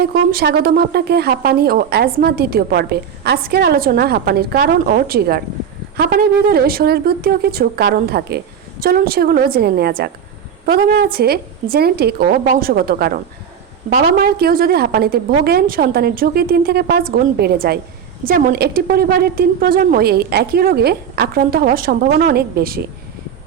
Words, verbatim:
স্বাগতম আপনাকে হাঁপানি ও অ্যাজমার দ্বিতীয় পর্বে। আজকের আলোচনা হাঁপানির কারণ ও ট্রিগার। হাঁপানির ভিতরে শরীরবৃত্তীয় কিছু কারণ থাকে, চলুন সেগুলো জেনে নেওয়া যাক। প্রথমে আছে জেনেটিক ও বংশগত কারণ। বাবা মায়ের কেউ যদি হাঁপানিতে ভোগেন, সন্তানের ঝুঁকি তিন থেকে পাঁচ গুণ বেড়ে যায়। যেমন একটি পরিবারের তিন প্রজন্মই এই একই রোগে আক্রান্ত হওয়ার সম্ভাবনা অনেক বেশি।